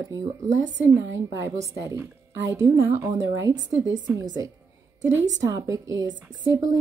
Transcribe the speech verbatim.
Lesson nine Bible Study. I do not own the rights to this music. Today's topic is sibling